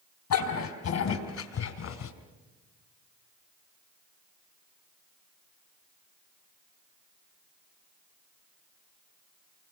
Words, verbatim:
(no speech)